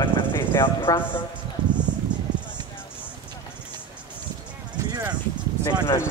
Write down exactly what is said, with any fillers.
Message out front. Yeah.